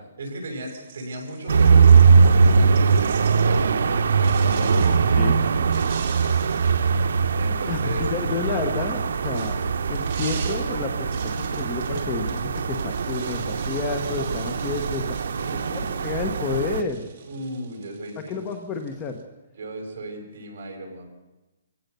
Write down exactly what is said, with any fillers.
Es que tenía, tenía mucho... Yo la verdad, o sea, entiendo la posición que digo porque que está estudiando, están haciendo, está el poder. Uh, yo soy... ¿A qué lo va a supervisar? Yo soy Team Iron Man.